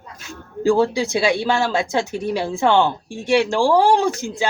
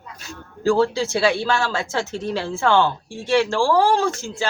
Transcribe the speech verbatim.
요것도 제가 이만 원 맞춰 드리면서 이게 너무 진짜